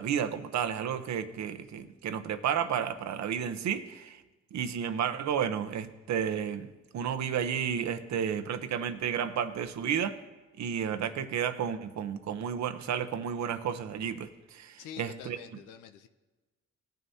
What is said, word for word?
La vida como tal es algo que, que- que- que nos prepara para, para la vida en sí. Y sin embargo, bueno, este, uno vive allí este, prácticamente gran parte de su vida y de verdad que queda con, con, con muy bueno, sale con muy buenas cosas de allí, pues. Sí, Este, totalmente, totalmente.